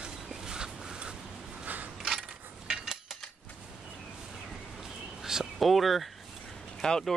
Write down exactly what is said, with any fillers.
It's an older outdoor